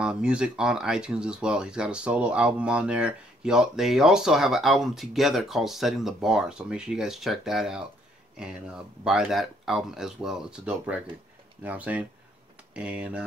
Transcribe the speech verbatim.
uh, music on iTunes as well. He's got a solo album on there. He al they also have an album together called Setting the Bar, so make sure you guys check that out and uh, buy that album as well. It's a dope record. You know what I'm saying? And uh,